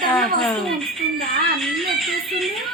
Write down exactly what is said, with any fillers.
వస్తుందా అన్ని వచ్చేస్తుంది.